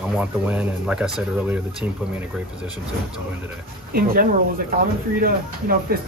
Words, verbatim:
I want the win, and like I said earlier, the team put me in a great position to, to win today. In general, is it common for you to, you know, fist